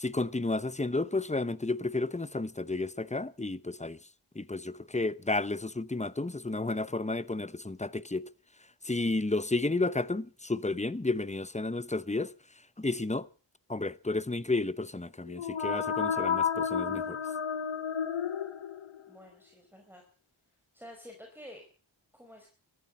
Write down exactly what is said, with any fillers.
Si continúas haciéndolo, pues realmente yo prefiero que nuestra amistad llegue hasta acá y pues adiós. Y pues yo creo que darle esos ultimátums es una buena forma de ponerles un tate quieto. Si lo siguen y lo acatan, súper bien, bienvenidos sean a nuestras vidas. Y si no, hombre, tú eres una increíble persona, Cami, así que vas a conocer a más personas mejores. Bueno, sí, es verdad. O sea, siento que como es